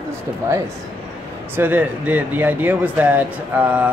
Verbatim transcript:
This device. So the, the, the idea was that uh,